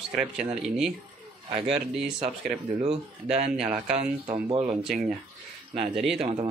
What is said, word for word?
subscribe channel ini agar di subscribe dulu dan nyalakan tombol loncengnya. Nah, jadi teman-teman